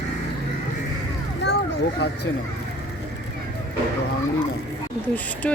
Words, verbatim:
ও খাচ্ছে না, দুষ্টু